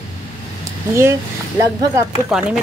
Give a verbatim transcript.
ये लगभग आपको पानी में